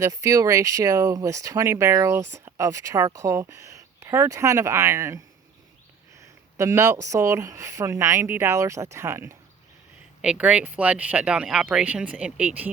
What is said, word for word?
The fuel ratio was twenty barrels of charcoal per ton of iron. The melt sold for ninety dollars a ton. A great flood shut down the operations in eighteen